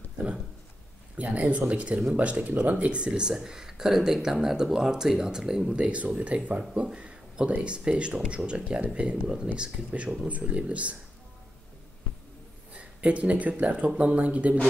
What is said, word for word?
Değil mi? Yani en sondaki terimin baştaki oranın eksilisi. Kareli denklemlerde bu artıydı, hatırlayın. Burada eksi oluyor. Tek fark bu. O da eksi p eşit olmuş olacak. Yani p'nin buradan eksi kırk beş olduğunu söyleyebiliriz. Evet, yine kökler toplamından gidebilir.